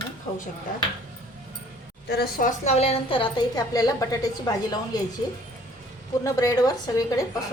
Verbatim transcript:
खाऊ शकता. तर सॉस लावल्यानंतर आता इथे आपल्याला बटाट्याची भाजी लावून घ्यायची. पूर्ण ब्रेडवर सगळीकडे पसरून